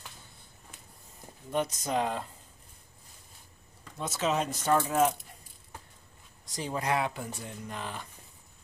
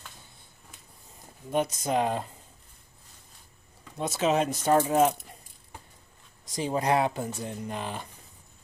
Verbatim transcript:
let's uh, let's go ahead and start it up, see what happens, and uh,